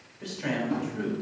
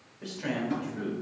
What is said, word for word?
Restrain, not rude.